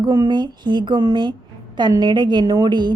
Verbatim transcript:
ಗೊಮ್ಮೆ ಹೀಗೊಮ್ಮೆ ತನ್ನೆಡೆಗೆ ನೋಡಿ